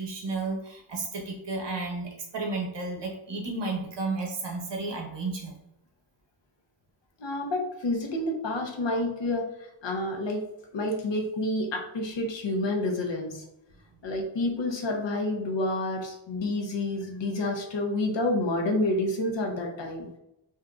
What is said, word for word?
traditional, aesthetic, and experimental. Like eating might become a sensory adventure. Uh, but visiting the past might uh, uh, like might make me appreciate human resilience. Like people survived wars, disease, disaster without modern medicines at that time.